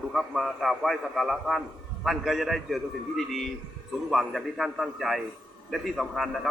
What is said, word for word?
ดูครับมากราบไหว้สักการะท่านท่านก็จะได้เจอกับสิ่งที่ดีๆสมหวังอย่างที่ท่านตั้งใจและที่สำคัญนะครับ